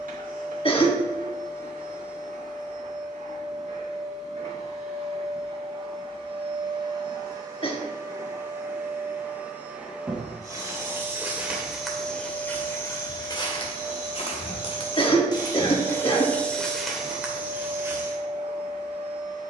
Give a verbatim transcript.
(no speech)